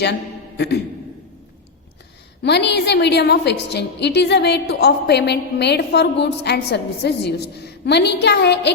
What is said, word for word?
Money is a medium of exchange. It is a way to of payment made for goods and services used. Money क्या है? एक